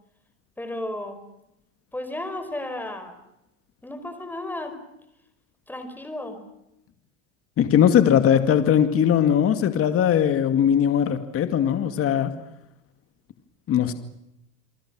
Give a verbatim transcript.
Pero, pues ya, o sea, no pasa nada, tranquilo. Es que no se trata de estar tranquilo, ¿no? Se trata de un mínimo de respeto, ¿no? O sea, no,